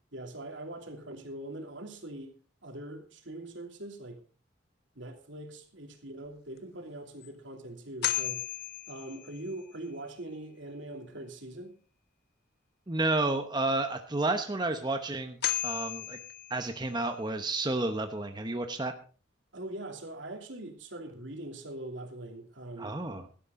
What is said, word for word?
Yeah, so I, I watch on Crunchyroll, and then honestly, other streaming services like Netflix, H B O, they've been putting out some good content too. So, um, are you are you watching any anime on the current season? No, uh, the last one I was watching, um, like as it came out, was Solo Leveling. Have you watched that? Oh yeah, so I actually started reading Solo Leveling. Um, Oh.